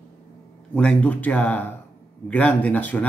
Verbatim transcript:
una industria grande, nacional,